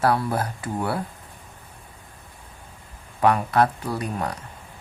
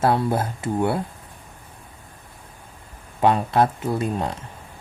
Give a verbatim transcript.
tambah dua pangkat lima.